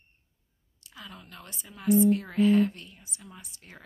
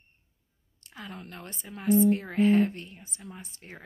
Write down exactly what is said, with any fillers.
I don't know. It's in my mm-hmm. spirit heavy. It's in my spirit